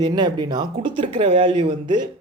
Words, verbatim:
என்ன அப்படின்னா கொடுத்துருக்கிற வேல்யூ வந்து